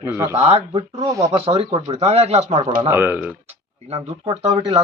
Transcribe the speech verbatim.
ಅದಾಗ್ಬಿಟ್ರು ವಾಪಸ್ ಅವ್ರಿಗೆ ಕೊಟ್ಬಿಡ್ತು ನಾವ್ ಯಾಕೆ ಲಾಸ್ ಮಾಡ್ಕೊಳ್ಳೋಣ. ಈಗ ನಾನ್ ದುಡ್ಡು ಕೊಟ್ಟು ತಗೊಬಿಟ್ಟಿಲ್ಲ